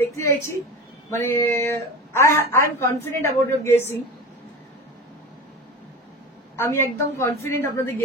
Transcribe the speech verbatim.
দেখতে চাইছি মানে I I am confident about your guessing. আমি একদম কনফিডেন্ট আপনাদের